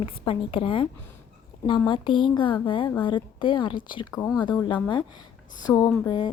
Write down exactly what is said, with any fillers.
Mix பண்ணிக்கிறேன். நம்ம தேங்காவை வறுத்து அரைச்சிருக்கோம். அதுவும் இல்லாமல் சோம்பு,